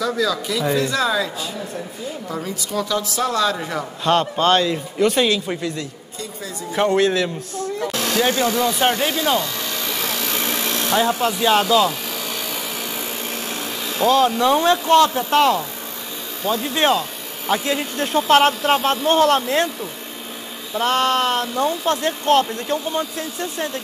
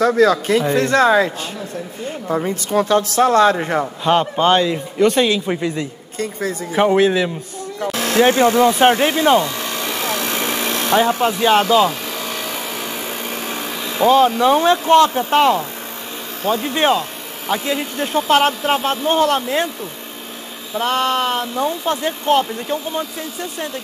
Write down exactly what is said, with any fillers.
Saber, ó, quem que fez a arte? Ah, não, não foi, não. Pra vir descontar do salário já. Rapaz, eu sei quem foi que fez aí. Quem que fez aí? Cauê Lemos. E aí, Pinão, deu certo aí, Pinão? Aí, rapaziada, ó. Ó, não é cópia, tá, ó. Pode ver, ó. Aqui a gente deixou parado, travado no rolamento pra não fazer cópia. Esse aqui é um comando cento e sessenta.